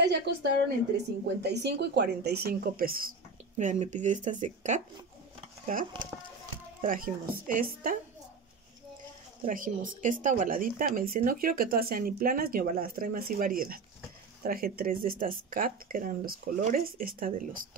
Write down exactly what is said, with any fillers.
Ya costaron entre cincuenta y cinco y cuarenta y cinco pesos. Vean, me pidió estas de Cap. Cap. Trajimos esta. Trajimos esta ovaladita. Me dice, no quiero que todas sean ni planas ni ovaladas. Trae más y variedad. Traje tres de estas Cat, que eran los colores. Esta de los